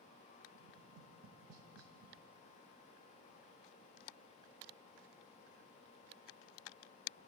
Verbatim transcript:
(no speech)